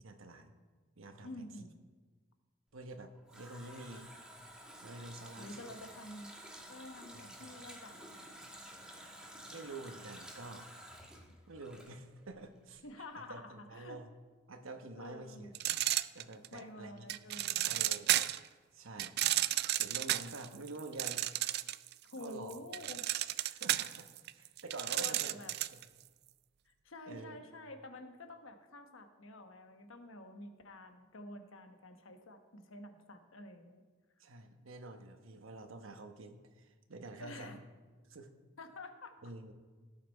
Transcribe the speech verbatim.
การตลาดพยายามทำแผนที่เพื่อที่แบบเก็บตรงนี้ไม่มีไม่มีสมาร์ทก็เราไปทำไม่รู้เหมือนกันก็ไม่รู้อาจจะกิ่งไม้มาเขียนจะแบบแปะอะไรใช่ถึงลงหนังแบบไม่รู้เหมือนกันโอ้โหแต่ก่อนเราจะแบบใช่ใช่ใช่แต่มันก็ต้องแบบฆ่าสัตว์เนี่ยออกไปมันก็ต้องแบบมีการกระบวนการในการใช้สัตว์ใช้หนังสัตว์อะไรอย่างเงี้ยใช่แน่นอนเลยพี่ว่าเราต้องหาของกินด้วยการฆ่าสัตว์อืม